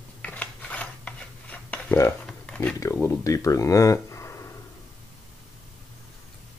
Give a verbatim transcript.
Yeah, need to go a little deeper than that.